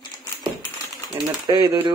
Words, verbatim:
എന്നിട്ട് ഇതൊരു